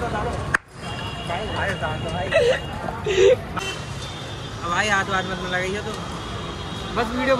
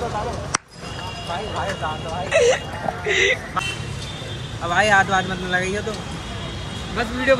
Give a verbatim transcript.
अब भाई हाथ वाथ मत लगाइए तो बस वीडियो